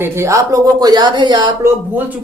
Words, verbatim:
थे। आप लोगों को याद है या आप लोग भूल चुके